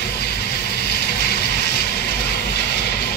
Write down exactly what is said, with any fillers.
(no speech)